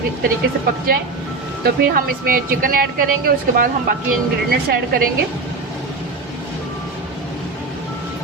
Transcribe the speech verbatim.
इस तरीके से पक जाए तो फिर हम इसमें चिकन ऐड करेंगे। उसके बाद हम बाकी इंग्रेडिएंट्स ऐड करेंगे।